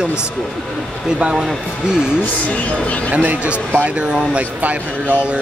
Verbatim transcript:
film school. They buy one of these and they just buy their own like five hundred dollar